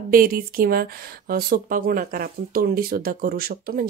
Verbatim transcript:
बेरीज किंवा सोपा गुणाकार आपण तोंडी सुद्धा करू शकतो. म्हणजे